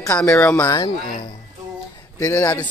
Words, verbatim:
Cameraman. Oh. Tignan natin